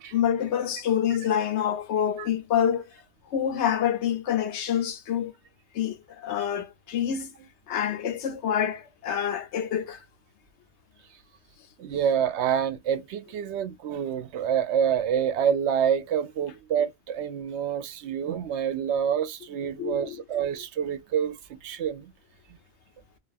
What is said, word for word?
multiple stories line of uh, people who have a deep connections to the uh, trees, and it's a quite uh, epic. Yeah, and epic is a good. Uh, uh, I I like a book that immerses you. My last read was a historical fiction